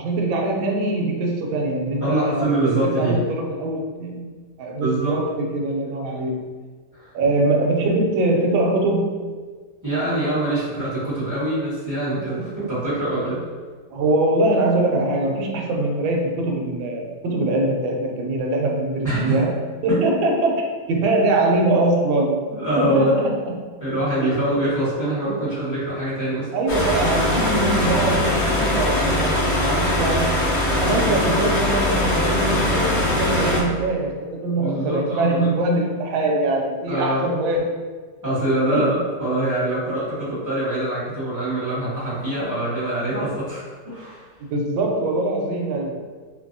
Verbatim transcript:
عشان ترجع لها تاني دي قصة تانية، ان انت اه تبقى فيلم بالظبط بتحبها كده. وتجرب من اول وجديد. آه، بالظبط. بالظبط كده، الله ينور عليك. آه، م- بتحب ت- تقرأ كتب؟ يعني اه ماليش في قراءة الكتب قوي، بس يعني كده. انت بتقرأ ولا ايه؟ هو والله انا عايز اقول لك على حاجة، مفيش احسن من قراية الكتب ال- كتب العلم بتاعتنا الجميلة اللي احنا بندرس فيها. كفاية دي علينا اصلا. اه والله. الواحد يخلص يخلص منها ما بيكونش قادر يقرأ حاجة تاني اصلا. ايوه طبعا، هتيجي يوم تقعد تقرا فيها وتتعمق فيها. كمان لو بالذات زي ما انت ما بتقول كده، بتذاكر بتذاكر قبل الامتحان، بتذاكر قبل المؤثرات بالظبط اه فاهم بالظبط. وقت الامتحان، يعني دي اه احسن وقت. اصل ده اه يعني لو قرأت كتب تانية بعيدا عن كتب العلم اللي انا همتحن فيها فكده قريت السطر. بالظبط والله العظيم يعني.